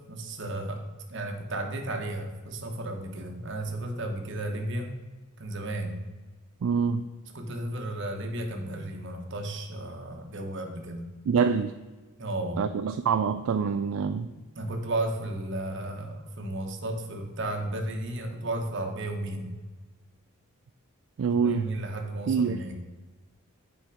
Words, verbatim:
بس آه، يعني كنت عديت عليها في السفر قبل كده. أنا سافرت قبل كده ليبيا، كان زمان. امم. بس كنت أسافر ليبيا كان بري، ما رحتش آه، جو قبل كده. جري. اه. هتبقى صعبة أكتر من. أنا كنت بقعد في ال- في المواصلات في بتاع البري دي، أنا كنت بقعد في العربية يومين. يا أبوي. يومين لحد ما أوصل كتير. هناك.